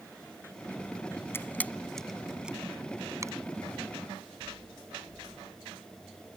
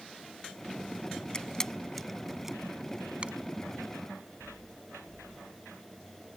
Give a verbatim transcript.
(no speech)